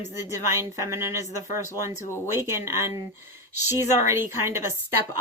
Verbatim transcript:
The divine feminine is the first one to awaken, and she's already kind of a step